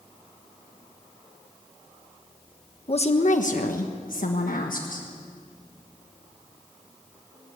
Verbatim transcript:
Was he nice, really? Someone asked.